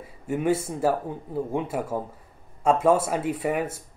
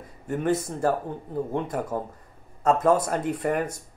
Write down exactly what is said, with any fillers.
Wir müssen da unten runterkommen. Applaus an die Fans.